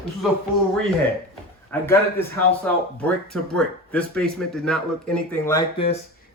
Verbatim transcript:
This was a full rehab. I gutted this house out brick to brick. This basement did not look anything like this.